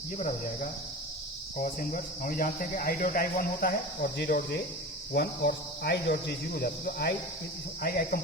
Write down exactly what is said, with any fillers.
ये बराबर हो जाएगा कॉस इनवर्स। हम जानते हैं कि आई डॉट आई वन होता है और जे डॉट जे वन और आई डॉट जे जीरो हो जाता है। तो आई आई आई